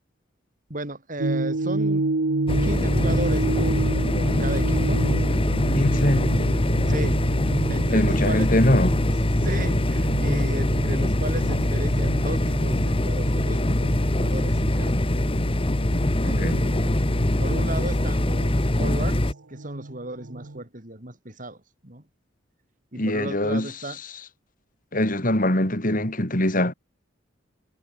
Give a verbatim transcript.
Bueno, eh, son quince jugadores por, por cada equipo. quince. Sí, entre Es los mucha cuales, gente, ¿no? sí, y entre los cuales se diferencian dos tipos de jugadores, jugadores, digamos. Ok. Por un lado están los forwards, que son los jugadores más fuertes y los más pesados, ¿no? Y Y por el otro lado está, ellos, ellos normalmente tienen que utilizar